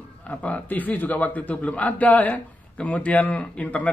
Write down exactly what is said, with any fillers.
apa T V juga waktu itu belum ada ya. Kemudian internet